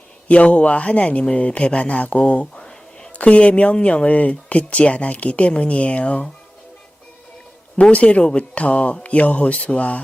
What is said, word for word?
여호와 하나님을 배반하고 그의 명령을 듣지 않았기 때문이에요. 모세로부터 여호수아,